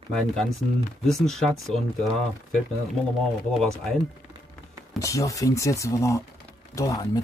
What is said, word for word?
meinen ganzen Wissensschatz und da fällt mir dann immer noch mal wieder was ein. Und hier fängt es jetzt wieder da an mit